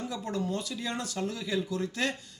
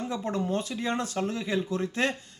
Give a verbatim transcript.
வழங்கப்படும் மோசடியான சலுகைகள் குறித்து